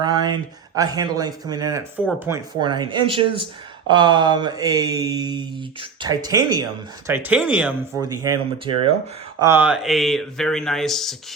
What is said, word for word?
grind, a handle length coming in at four point four nine inches, um, a titanium, titanium for the handle material, uh, a very nice, secure